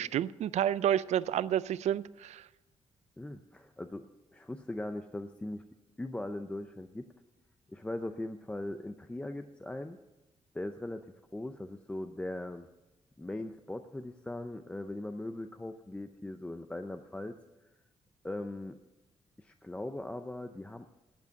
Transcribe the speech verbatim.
bestimmten Teilen Deutschlands ansässig sind? Also ich wusste gar nicht, dass es die nicht überall in Deutschland gibt. Ich weiß auf jeden Fall, in Trier gibt es einen, der ist relativ groß, das ist so der Main Spot, würde ich sagen, äh, wenn jemand Möbel kaufen geht, hier so in Rheinland-Pfalz. Ähm, ich glaube aber, die haben